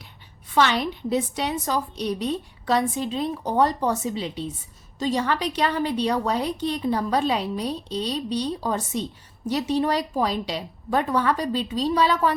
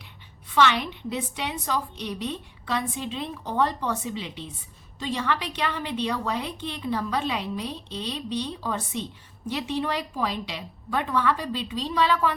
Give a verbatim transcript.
Find distance of A be considering all possibilities. तो यहाँ पे क्या हमें दिया हुआ है कि एक नंबर लाइन में ए बी और सी ये तीनों एक पॉइंट है, बट वहाँ पे बिटवीन वाला कौन